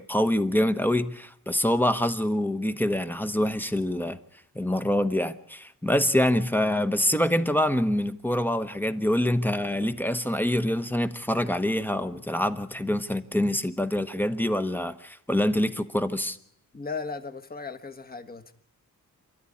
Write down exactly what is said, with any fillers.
قوي وجامد قوي. بس هو بقى حظه جه كده يعني، حظه وحش ال- المرة دي يعني. بس يعني ف بس سيبك انت بقى من من الكورة بقى والحاجات دي. قول لي انت، ليك اصلا اي رياضة ثانية بتتفرج عليها او بتلعبها؟ بتحب مثلا التنس، البادل، الحاجات دي، ولا ولا انت ليك في الكورة بس؟ لا لا، ده بتفرج على كذا حاجة.